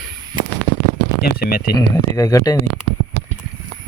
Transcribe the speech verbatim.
કેમ છે મેથી? મેથી કઈ ઘટે નહીં.